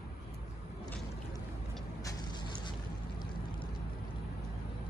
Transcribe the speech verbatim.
(no speech)